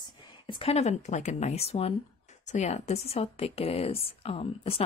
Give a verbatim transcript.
it's kind of a, like a nice one. So yeah, this is how thick it is. Um, it's not